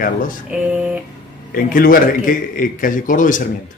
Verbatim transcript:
Carlos. Eh, ¿En qué lugar? ¿En qué eh, calle Córdoba y Sarmiento?